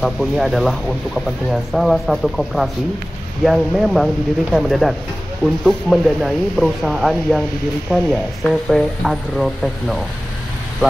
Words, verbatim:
Apapun ini adalah untuk kepentingan salah satu koperasi yang memang didirikan mendadak untuk mendanai perusahaan yang didirikannya C V Agrotechno.